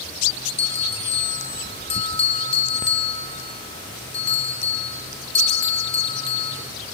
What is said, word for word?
(no speech)